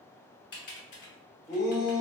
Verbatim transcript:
(no speech)